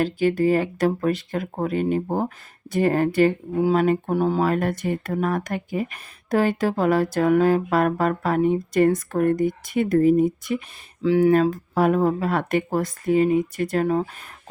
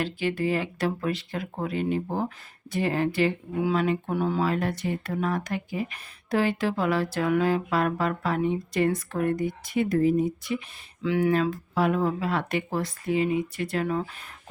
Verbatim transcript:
এরকে ধুয়ে একদম পরিষ্কার করে নিব, যে যে মানে কোনো ময়লা যেহেতু না থাকে। তো এই তো পোলাও চাল বারবার পানি চেঞ্জ করে দিচ্ছি, ধুয়ে নিচ্ছি, ভালোভাবে হাতে কষলিয়ে নিচ্ছি যেন